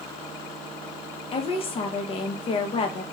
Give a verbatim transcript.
Every Saturday in fair weather